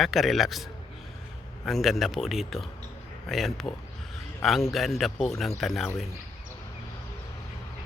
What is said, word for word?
Nakaka-relax. Ang ganda po dito. Ayan po. Ang ganda po ng tanawin.